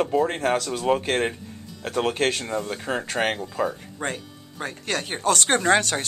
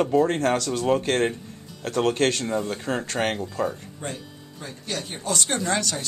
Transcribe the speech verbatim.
The boarding house was located at the location of the current Triangle Park. Right, right. Yeah, here. Oh, Scribner, I'm sorry.